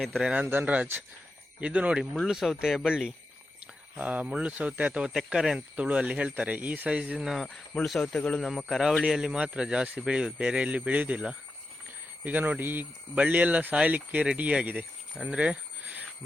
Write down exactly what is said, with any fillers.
ಸ್ನೇಹಿತರೆ, ನಾನು ಧನರಾಜ್. ಇದು ನೋಡಿ ಮುಳ್ಳು ಸೌತೆಯ ಬಳ್ಳಿ. ಮುಳ್ಳು ಸೌತೆ ಅಥವಾ ತೆಕ್ಕರೆ ಅಂತ ತುಳುವಲ್ಲಿ ಹೇಳ್ತಾರೆ. ಈ ಸೈಜಿನ ಮುಳ್ಳು ಸೌತೆಗಳು ನಮ್ಮ ಕರಾವಳಿಯಲ್ಲಿ ಮಾತ್ರ ಜಾಸ್ತಿ ಬೆಳೆಯುವುದು, ಬೇರೆ ಎಲ್ಲಿ ಬೆಳೆಯುವುದಿಲ್ಲ. ಈಗ ನೋಡಿ, ಈ ಬಳ್ಳಿಯೆಲ್ಲ ಸಾಯಲಿಕ್ಕೆ ರೆಡಿಯಾಗಿದೆ. ಅಂದರೆ